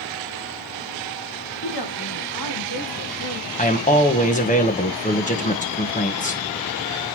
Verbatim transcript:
I am always available for legitimate complaints.